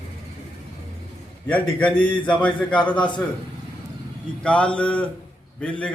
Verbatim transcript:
या ठिकाणी जमायचं कारण असं की काल बेल्ले